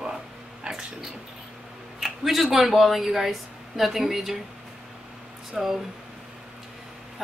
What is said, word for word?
well, actually. We're just going bowling, you guys. Nothing major. So